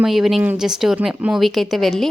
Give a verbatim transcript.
evening just మూవీకి అయితే వెళ్ళి